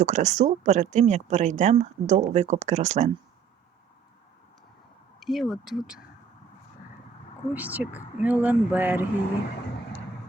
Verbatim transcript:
цю красу перед тим, як перейдемо до викопки рослин. І отут кущик Мюлленбергії.